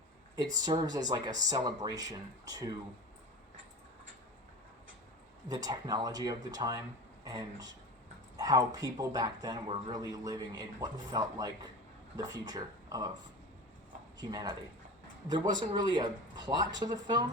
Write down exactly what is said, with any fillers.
it serves as like a celebration to the technology of the time and how people back then were really living in what felt like the future of humanity. There wasn't really a plot to the film.